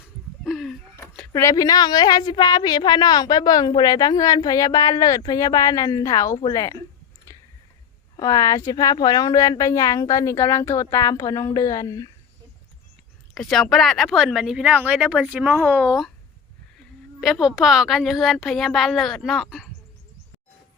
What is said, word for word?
ผู้ใดพี่น้องเอ้ยห้าสิบห้าพี่พาน้องไปเบิ่งผู้ใดตั้งเฮือนพยาบาลเลิศพยาบาลอันเถาผู้แหละว่าสิบห้าพอน้องเดือนไปยังตอนนี้กำลังโทรตามพอน้องเดือนกระจองประหลาดอภรบัดนี้พี่น้องเอ้ยได้เพิ่นสิโมโหไปพบพ่อกันอยู่เฮือนพยาบาลเลิศเนาะ